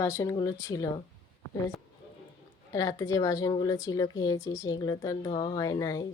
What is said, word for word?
বাসনগুলো ছিল, রাতে যে বাসনগুলো ছিল খেয়েছি সেগুলো তো আর ধোয়া হয় নাই।